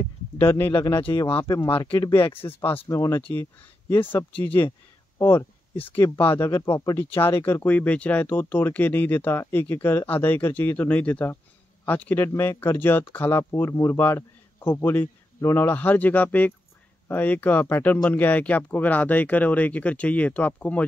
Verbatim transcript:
डर नहीं लगना चाहिए, वहाँ पे मार्केट भी एक्सेस पास में होना चाहिए, ये सब चीज़ें। और इसके बाद अगर प्रॉपर्टी चार एकड़ कोई बेच रहा है तो तोड़ के नहीं देता, एक एकड़ आधा एकड़ चाहिए तो नहीं देता। आज की डेट में करजत, खालापुर, मुरबाड, खोपोली, लोनावाला हर जगह पे एक एक पैटर्न बन गया है कि आपको अगर आधा एकड़ और एक एकड़ चाहिए तो आपको